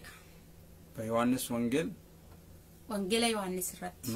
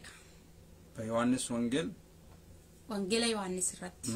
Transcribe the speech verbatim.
በዮሐንስ ወንጌል ወንጌል ዮሐንስ ራት